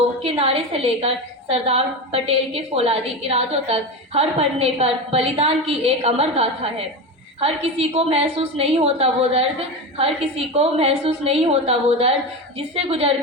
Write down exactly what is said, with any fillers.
किनारे से लेकर सरदार पटेल के फौलादी इरादों तक हर पन्ने पर बलिदान की एक अमर गाथा है। हर किसी को महसूस नहीं होता वो दर्द, हर किसी को महसूस नहीं होता वो दर्द जिससे गुजर